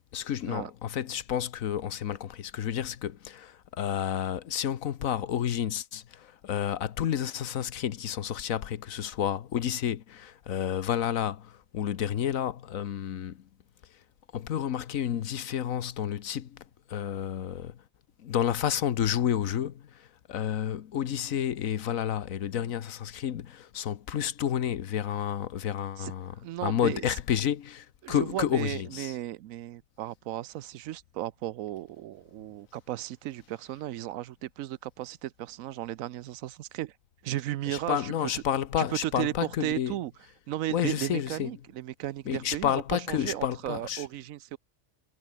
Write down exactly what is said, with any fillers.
Ce que je, non, en fait, je pense qu'on s'est mal compris. Ce que je veux dire, c'est que euh, si on compare Origins euh, à tous les Assassin's Creed qui sont sortis après, que ce soit Odyssey, euh, Valhalla ou le dernier là, euh, on peut remarquer une différence dans le type, euh, dans la façon de jouer au jeu. Euh, Odyssey et Valhalla et le dernier Assassin's Creed sont plus tournés vers un, vers un, C'est- un Non, mode mais R P G que, je vois, que mais, Origins. mais, mais par rapport à ça, c'est juste par rapport au- au- aux capacités du personnage. Ils ont ajouté plus de capacités de personnage dans les derniers Assassin's Creed. J'ai vu Je Mirage, parle, tu non, peux je te, parle tu pas, peux je te parle pas que téléporter et les. tout. Non, mais Ouais, les, je les sais, je sais. mécaniques, les mécaniques Mais je d'R P G, ils parle n'ont pas pas que, changé je parle entre pas, euh, je, Origins et